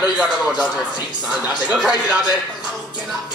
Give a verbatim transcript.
依家搞到我揸車，黐線，廿成個溪打啫。